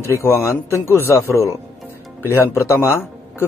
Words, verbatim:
Menteri Keuangan Tengku Zafrul. Pilihan pertama,